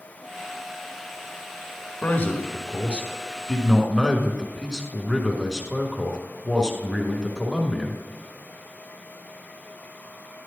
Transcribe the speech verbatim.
Fraser, of course, did not know that the peaceful river they spoke of was really the Columbian.